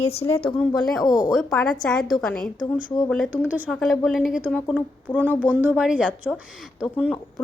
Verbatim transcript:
গিয়েছিলে? তখন বলে ও ওই পাড়ার চায়ের দোকানে। তখন শুভ বলে তুমি তো সকালে বললে নাকি তোমার কোনো পুরনো বন্ধু বাড়ি যাচ্ছ। তখন